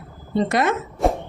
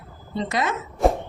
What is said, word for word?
ఇంకా